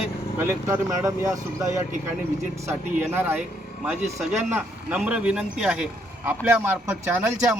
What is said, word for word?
Collector madam या सुद्धा या ठिकाणी व्हिजिटसाठी येणार आहे। माझी सगळ्यांना नम्र विनंती आहे, आपल्या मार्फत चॅनलच्या